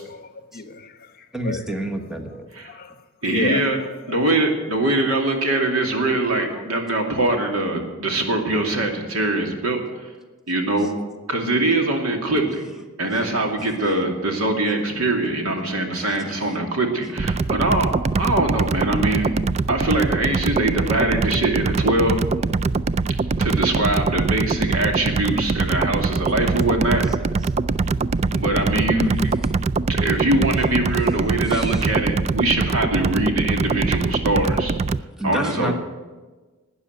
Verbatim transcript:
Let me see. Let me look that up. Yeah, yeah. the way to, the way that I look at it is really like them now part of the, the Scorpio Sagittarius belt, you know, because it is on the ecliptic, and that's how we get the, the zodiacs period, you know what I'm saying, the signs that's on the ecliptic. But I don't, I don't know, man. I mean, I feel like the ancients, they divided the shit into twelve to describe the basic attributes in the houses of life and whatnot. But I mean, you, if you want to be real, the way that I look at it, we should probably read the individual stars. That's not,